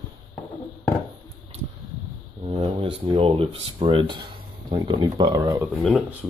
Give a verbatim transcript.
Uh, where's my olive spread? I ain't got any butter out at the minute, so